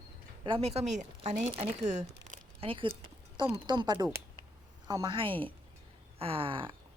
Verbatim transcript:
แล้วเมย์ก็มีอันนี้อันนี้คืออันนี้คือต้มต้มปลาดุกเอามาให้อ่า